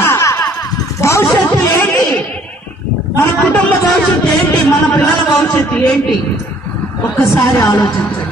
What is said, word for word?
భవిష్యత్తు ఏంటి, మన కుటుంబ భవిష్యత్తు ఏంటి, మన పిల్లల భవిష్యత్తు ఏంటి, ఒక్కసారి ఆలోచించండి.